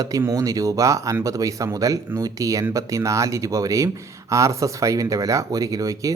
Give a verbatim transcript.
എൺപത്തി മൂന്ന് രൂപ അൻപത് പൈസ മുതൽ നൂറ്റി എൺപത്തി നാല് രൂപ വരെയും. ആർ എസ് എസ് ഫൈവിൻ്റെ വില ഒരു കിലോയ്ക്ക്